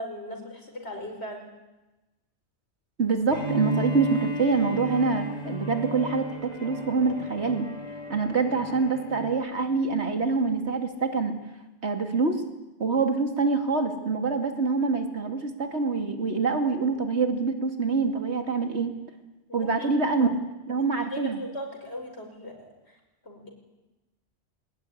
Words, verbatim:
الناس بتحسدِك على إيه فعلًا. بالضبط، المصاريف مش مكفّية، الموضوع هنا بجد كل حاجة بتحتاج فلوس فوق ما تتخيّلي، أنا بجد عشان بس أريّح أهلي أنا قايلة لهم إن سعر السكن آآ بفلوس وهو بفلوس تانية خالص، لمجرد بس إن هُم ما يستغلوش السكن وي ويقلقوا ويقولوا طب هي بتجيب الفلوس منين، طب هي هتعمل إيه؟ وبيبعتوا لي بقى الم اللي هُم باينة في عارفينهم. نطاقِك أوي، طب طب